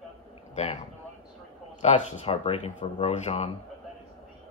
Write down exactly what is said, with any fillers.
Damn. That's just heartbreaking for Grosjean.